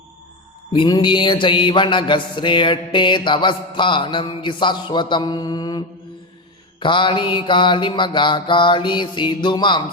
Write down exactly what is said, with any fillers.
விந்தியே சைவ நகஸ்ரேஷ்டே தவஸ்தானம் யசாஸ்வதம். காளி காளி மகா காளி சீதுமாம்